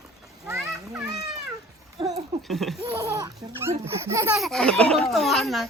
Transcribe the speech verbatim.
Tuntuhan na.